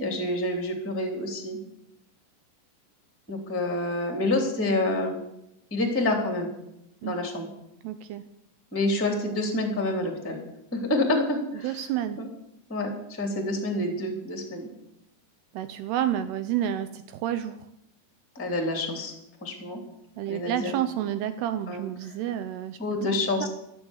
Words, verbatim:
Et j'ai j'ai j'ai pleuré aussi. Donc heu, mais l'autre c'est, heu, il était là quand même, dans la chambre. OK. Mais je suis restée deux semaines quand même à l'hôpital. deux semaines? Ouais, je suis restée deux semaines, les deux, deux semaines. Bah, tu vois, ma voisine, elle est restée trois jours. Elle a de la chance, franchement, Elle a eu rien de à la dire. chance, on est d'accord, donc Ouais. je me disais, heu: «Je peux Oh, de pas faire ça». chance.